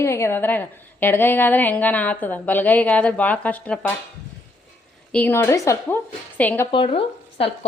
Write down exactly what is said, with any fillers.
ಆಗ್ಯದ ಅದ್ರಾಗ ಎಡಗೈಗಾದ್ರೆ ಹೆಂಗಾನ ಆತದ ಬಲಗೈಗಾದ್ರೆ ಭಾಳ ಕಷ್ಟರಪ್ಪ. ಈಗ ನೋಡ್ರಿ ಸ್ವಲ್ಪ ಶೇಂಗಾ ಪೌಡ್ರು ಸ್ವಲ್ಪ